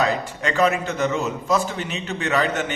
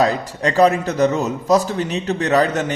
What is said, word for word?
Right, according to the rule, first we need to be write the name